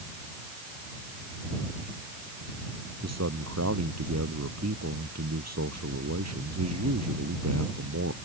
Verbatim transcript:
The sudden crowding together of people to new social relations is usually bad for morals.